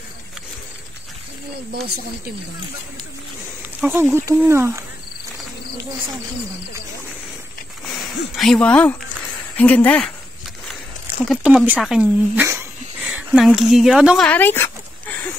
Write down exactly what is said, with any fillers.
Bawas akong timbang. Ako gutom na. Bawas akong timbang. Ay wow. Ang ganda. Huwag ka tumabi sa akin. Nanggigigil ako doon ka, aray ko.